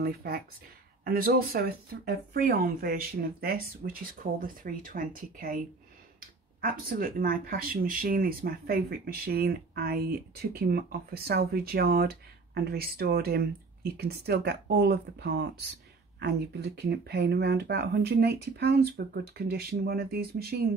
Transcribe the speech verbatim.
effects. And there's also a, th a free-on version of this, which is called the three twenty K. Absolutely my passion machine. It's my favourite machine. I took him off a salvage yard and restored him. You can still get all of the parts, and you'd be looking at paying around about one hundred and eighty pounds for a good condition one of these machines.